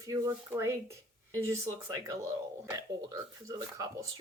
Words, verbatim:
If you look like, it just looks like a little bit older because of the cobblestone.